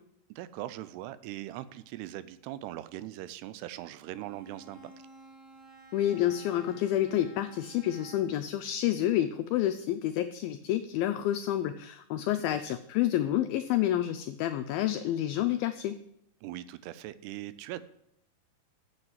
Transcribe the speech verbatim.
D'accord, je vois. Et impliquer les habitants dans l'organisation, ça change vraiment l'ambiance d'un parc? Oui, bien sûr, hein, quand les habitants y participent, ils se sentent bien sûr chez eux et ils proposent aussi des activités qui leur ressemblent. En soi, ça attire plus de monde et ça mélange aussi davantage les gens du quartier. Oui, tout à fait. Et tu as